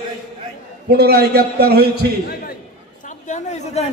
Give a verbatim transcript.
পুনরায় গ্রেপ্তার হয়েছি।